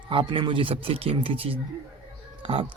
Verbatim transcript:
आपने मुझे सबसे कीमती चीज़ आप